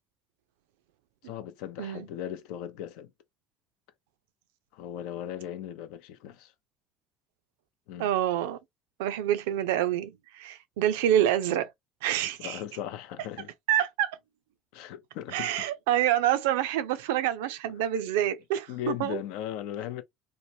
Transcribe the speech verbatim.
صعب تصدق حد مم. دارس لغة جسد. هو لو راجع عينه يبقى بكشف نفسه. مم. اه، بحب الفيلم ده قوي. ده الفيل الأزرق. صح صح. ايوه، انا اصلا بحب اتفرج على المشهد ده بالذات. جدا اه انا بحب